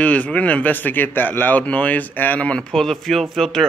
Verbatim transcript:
Is we're going to investigate that loud noise, and I'm going to pull the fuel filter